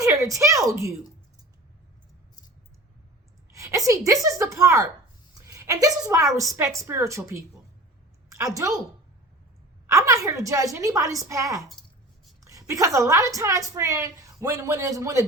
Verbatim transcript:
I'm here to tell you. And see, this is the part. And this is why I respect spiritual people. I do. I'm not here to judge anybody's path. Because a lot of times, friend, when when, it's, when the